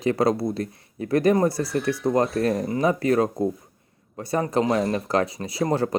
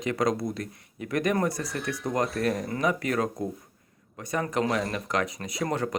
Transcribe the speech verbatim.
пробуди. І підемо це все тестувати на пірокуб. Овсянка в мене не вкачана. Ще може